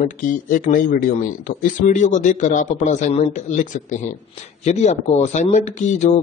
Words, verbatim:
की एक नई वीडियो में। तो इस वीडियो को देखकर आप अपना असाइनमेंट लिख सकते हैं। यदि आपको असाइनमेंट की जो